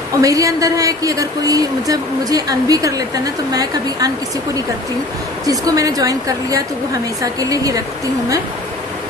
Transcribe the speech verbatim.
और मेरे अंदर है कि अगर कोई मुझे मुझे अन भी कर लेता है ना, तो मैं कभी अन किसी को नहीं करती हूँ। जिसको मैंने ज्वाइन कर लिया तो वो हमेशा के लिए ही रखती हूँ मैं।